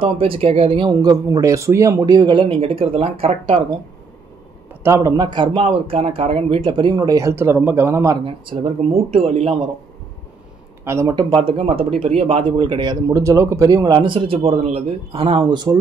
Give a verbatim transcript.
மற்றவங்க பேச்சு கேட்காதீங்க. உங்கள் உங்களுடைய சுய முடிவுகளை நீங்கள் எடுக்கிறதெல்லாம் கரெக்டாக இருக்கும். பத்தாம் இடம்னா கர்மாவிற்கான காரகன். வீட்டில் பெரியவங்களுடைய ஹெல்த்தில் ரொம்ப கவனமாக இருங்க. சில பேருக்கு மூட்டு வலிலாம் வரும், அதை மட்டும் பார்த்துக்க. மற்றபடி பெரிய பாதிப்புகள் கிடையாது. முடிஞ்ச அளவுக்கு பெரியவங்களை அனுசரித்து போகிறது நல்லது. ஆனால் அவங்க சொல்